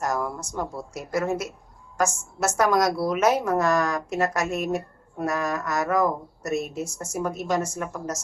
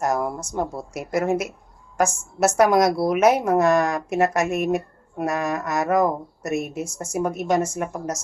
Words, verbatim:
tao, mas mabuti. Pero hindi, pas, basta mga gulay, mga pinakalimit na araw, three days. Kasi mag-iba na sila pag nasa